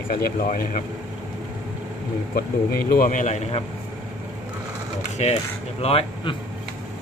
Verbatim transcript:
ก็เรียบร้อยนะครับมือกดดูไม่รั่วไม่อะไรนะครับโอเคเรียบร้อย